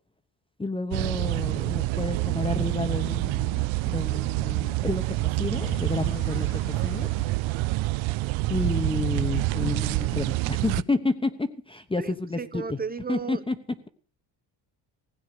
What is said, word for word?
y luego lo puedes poner arriba del, del elote cocido, de granos de elote cocido, y, y, y haces un Sí, como esquite. te digo,